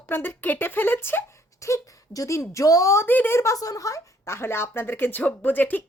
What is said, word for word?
আপনাদের কেটে ফেলেছে। ঠিক যদি যদি নির্বাচন হয় তাহলে আপনাদেরকে বুঝে ঠিক